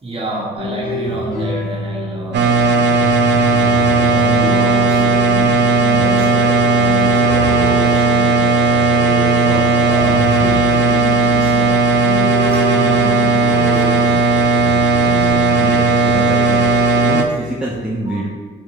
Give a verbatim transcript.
Yeah, I'll agree on that, and I'll uh, uh, say that's right. And uh, uh, for uh, feeling these uh, feeling uh, like uh, like most physical thing we do